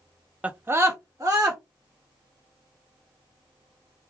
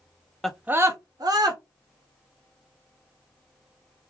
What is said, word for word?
Ah! Ah!